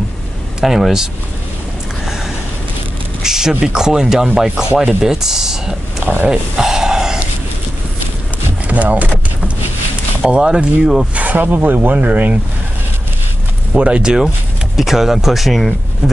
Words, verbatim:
anyways, should be cooling down by quite a bit. Alright. Now, a lot of you are probably wondering what I do, because I'm pushing